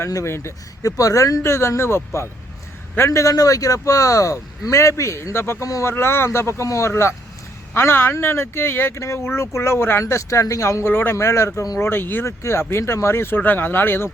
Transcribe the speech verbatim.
கன்று வைன்ட்டு இப்போ ரெண்டு கன்று வைப்பாங்க. ரெண்டு கன்று வைக்கிறப்போ மேபி இந்த பக்கமும் வரலாம் அந்த பக்கமும் வரலாம். ஆனால் அண்ணனுக்கு ஏற்கனவே உள்ளுக்குள்ளே ஒரு அண்டர்ஸ்டாண்டிங் அவங்களோட மேலே இருக்கிறவங்களோட இருக்குது அப்படின்ற மாதிரியும் சொல்கிறாங்க. அதனால் எதுவும்